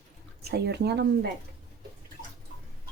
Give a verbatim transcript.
Sayurnya lembek.